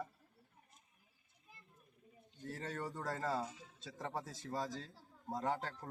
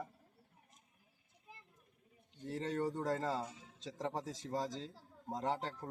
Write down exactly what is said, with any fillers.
వీరయోధుడైన Chhatrapati Shivaji Maratha